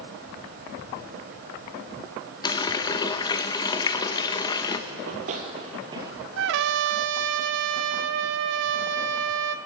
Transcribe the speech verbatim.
(no speech)